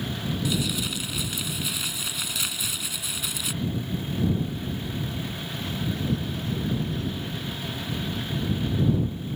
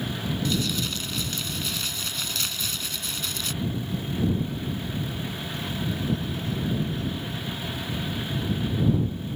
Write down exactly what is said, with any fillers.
(no speech)